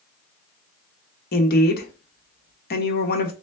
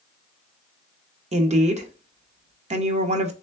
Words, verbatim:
Indeed. And you were one of